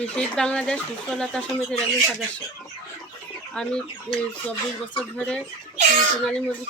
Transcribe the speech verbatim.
শহীদ বাংলাদেশ পুষ্পলতা সমিতির একজন সদস্য। আমি চব্বিশ বছর ধরে সোনালী মুরগি